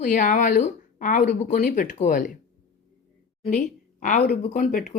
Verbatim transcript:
ఈ ఆవాలు ఆవు రుబ్బుకొని పెట్టుకోవాలి అండి. ఆవు రుబ్బుకొని పెట్టుకున్న